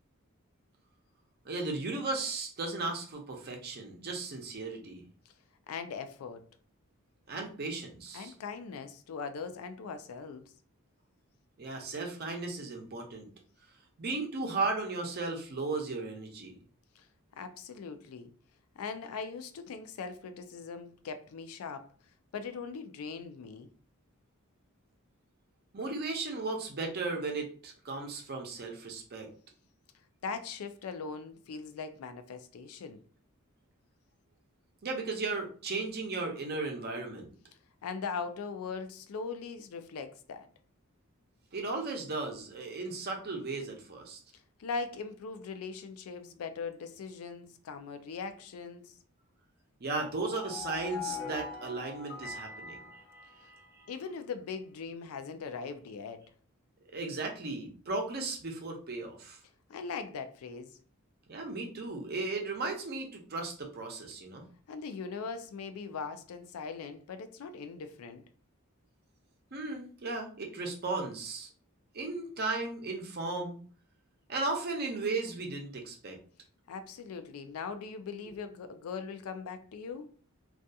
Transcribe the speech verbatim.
Yeah, the universe doesn't ask for perfection, just sincerity and effort and patience. and kindness to others and to ourselves. Yeah, self kindness is important. Being too hard on yourself lowers your energy. Absolutely. And I used to think self criticism kept me sharp, but it only drained me. Motivation works better when it comes from self respect. That shift alone feels like manifestation. Yeah, because you're changing your inner environment. And the outer world slowly reflects that. It always does, in subtle ways at first. Like improved relationships, better decisions, calmer reactions. Yeah, those are the signs that alignment is happening. Even if the big dream hasn't arrived yet. Exactly. Progress before payoff. I like that phrase. Yeah, me too. It reminds me to trust the process, you know. And the universe may be vast and silent, but it's not indifferent. Hmm, yeah, it responds. In time, in form, and often in ways we didn't expect. Absolutely. Now, do you believe your g- girl will come back to you?